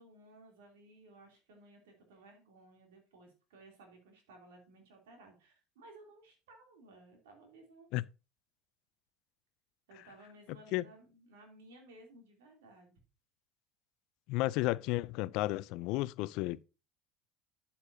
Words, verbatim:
anos ali, eu acho que eu não ia ter tanta vergonha depois, porque eu ia saber que eu estava levemente alterada. Mas eu não estava, eu estava mesmo, eu estava É mesmo ali porque. na, na minha mesmo, de verdade. Mas você já tinha cantado essa música? Você